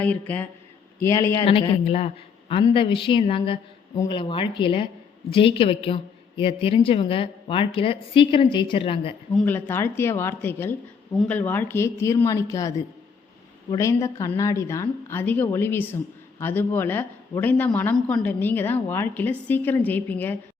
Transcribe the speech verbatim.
இருக்கேன், ஏழையாக நினைக்கிறீங்களா? அந்த விஷயம் தாங்க உங்களை வாழ்க்கையில் ஜெயிக்க வைக்கும். இதை தெரிஞ்சவங்க வாழ்க்கையில் சீக்கிரம் ஜெயிச்சிடுறாங்க. உங்களை தாழ்த்திய வார்த்தைகள் உங்கள் வாழ்க்கையை தீர்மானிக்காது. உடைந்த கண்ணாடி தான் அதிக ஒளி வீசும். அதுபோல் உடைந்த மனம் கொண்ட நீங்கள் தான் வாழ்க்கையில் சீக்கிரம் ஜெயிப்பீங்க.